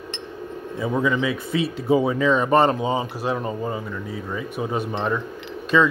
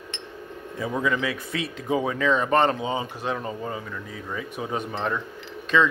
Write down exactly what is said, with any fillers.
And we're going to make feet to go in there. I bought them long because I don't know what I'm going to need, right? So it doesn't matter.